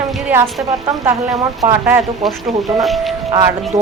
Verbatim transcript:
আমি যদি আসতে পারতাম তাহলে আমার পাটা এত কষ্ট হতো না। আর